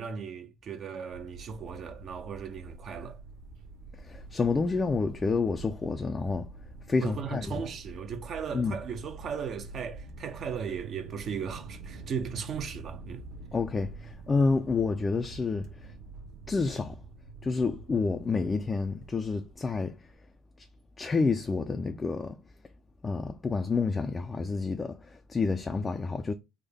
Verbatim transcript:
让你觉得你是活着，然后或者是你很快乐，什么东西让我觉得我是活着，然后非常或者或者很充快乐？实。我觉得快乐嗯快有时候快乐也是太太快乐也也不是一个好事，就是不充实吧。嗯，，OK，嗯，我觉得是至少就是我每一天就是在 chase 我的那个呃，不管是梦想也好，还是自己的自己的想法也好，就